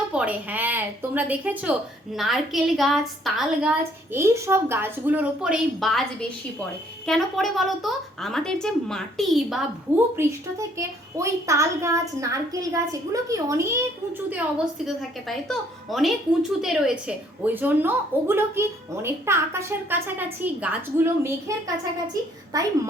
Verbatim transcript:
পড়ে। হ্যাঁ, তোমরা দেখেছো নারকেল গাছ, তাল গাছ, এই সব গাছগুলোর ওপরেই বাজ বেশি পড়ে। কেন পড়ে বলো তো? আমাদের যে মাটি বা ভূপৃষ্ঠ থেকে ওই তাল গাছ, নারকেল গাছ এগুলো কি অনেক উঁচুতে অবস্থিত থাকে, তাই তো? অনেক উঁচুতে রয়েছে, ওই জন্য ওগুলো কি অনেকটা আকাশের কাছাকাছি, গাছগুলো মেঘের কাছাকাছি, তাই